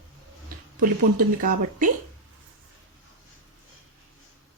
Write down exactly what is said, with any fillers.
పులుపు ఉంటుంది కాబట్టి